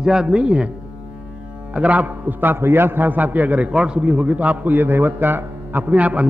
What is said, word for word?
इजाज़ नहीं है। अगर आप उस्ताद फैयाज खान साहब के अगर रिकॉर्ड सुनी होगी तो आपको ये दहवत का अपने आप